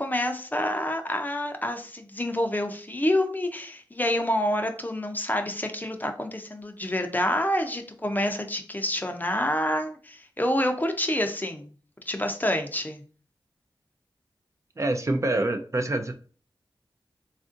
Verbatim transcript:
começa a a se desenvolver o filme, e aí uma hora tu não sabe se aquilo tá acontecendo de verdade, tu começa a te questionar. Eu eu curti, assim, curti bastante. É, esse filme pa- parece que